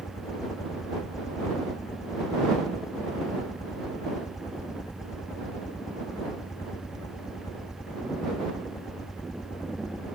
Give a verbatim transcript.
(no speech)